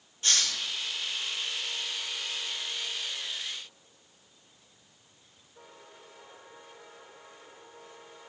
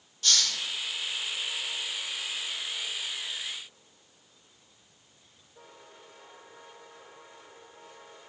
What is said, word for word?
(no speech)